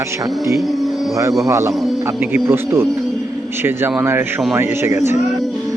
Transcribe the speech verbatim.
আর সাতটি ভয়াবহ আলামত। আপনি কি প্রস্তুত? শেষ জামানার সময় এসে গেছে।